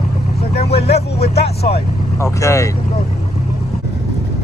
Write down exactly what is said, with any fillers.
So then we're level with that side. Okay.